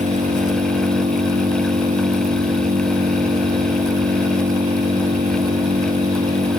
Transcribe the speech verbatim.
(no speech)